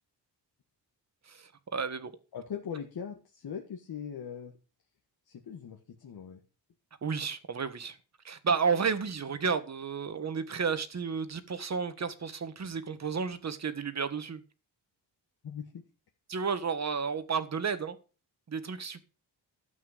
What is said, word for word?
Ouais, mais bon. Après pour les cartes, c'est vrai que c'est, heu, c'est plus du marketing en vrai. Oui, en vrai, oui. Bah, en vrai, oui, regarde, heu, on est prêt à acheter, heu, dix pour cent ou quinze pour cent de plus des composants juste parce qu'il y a des lumières dessus. Tu vois? Genre, heu, on parle de L E D, hein, des trucs sup